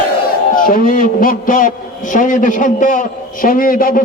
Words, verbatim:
শহীদ মুগ্ধ, শহীদ সন্ত, শহীদ আবু